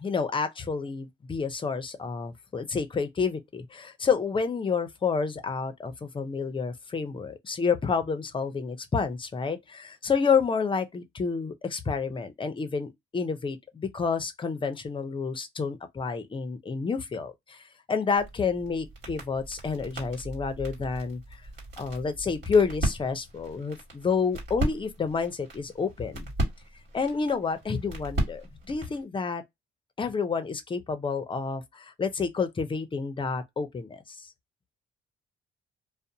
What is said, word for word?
you know actually be a source of, let's say, creativity. So when you're forced out of a familiar framework, so your problem solving expands, right? So you're more likely to experiment and even innovate because conventional rules don't apply in a new field. And that can make pivots energizing rather than, uh, let's say, purely stressful, though only if the mindset is open. And you know what? I do wonder, do you think that everyone is capable of, let's say, cultivating that openness?